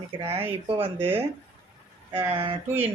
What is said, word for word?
நினைக்கிறேன். இப்போ வந்து டூ இன்